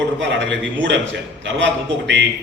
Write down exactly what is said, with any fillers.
రూపాయలు అడగలేదు. ఈ మూడు అంశాలు. తర్వాత ఇంకొకటి